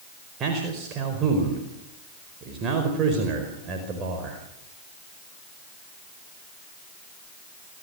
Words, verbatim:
Cassius Calhoun is now the prisoner at the bar.